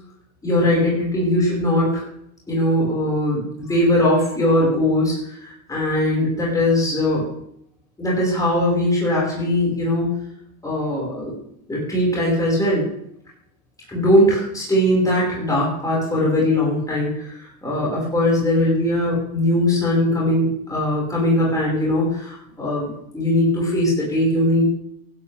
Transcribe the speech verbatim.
your identity. You should not, you know uh, waver off your goals. And that is uh, that is how we should actually, you know uh, treat life as well. Don't stay in that dark path for a very long time. Uh, of course there will be a new sun coming uh, coming up, and you know uh, you need to face the day. You need